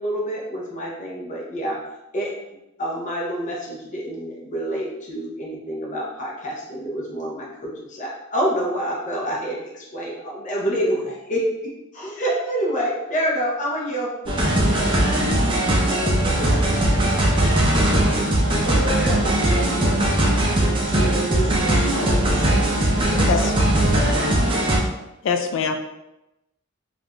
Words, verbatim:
a little bit was my thing, but yeah, it uh, my little message didn't relate to anything about podcasting. It was more on my coaching side. I don't know why I felt I had to explain all that, but anyway. Anyway, there we go. I'm on you. Yes, ma'am.